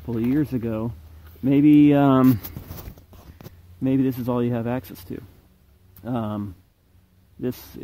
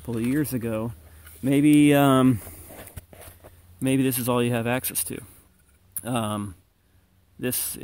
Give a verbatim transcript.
a couple of years ago. Maybe, um, maybe this is all you have access to. Um, this